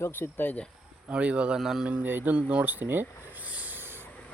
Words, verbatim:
ಇವಾಗ ಸಿಗ್ತಾ ಇದೆ ನೋಡಿ. ಇವಾಗ ನಾನು ನಿಮಗೆ ಇದನ್ನು ನೋಡಿಸ್ತೀನಿ.